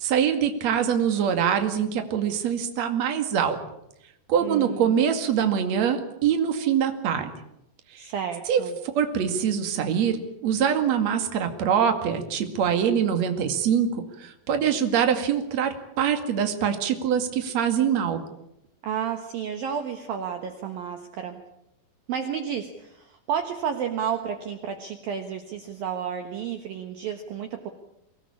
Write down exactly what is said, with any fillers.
Sair de casa nos horários em que a poluição está mais alta, como no começo da manhã e no fim da tarde. Certo. Se for preciso sair, usar uma máscara própria, tipo a N noventa e cinco, pode ajudar a filtrar parte das partículas que fazem mal. Ah, sim, eu já ouvi falar dessa máscara. Mas me diz, pode fazer mal para quem pratica exercícios ao ar livre em dias com muita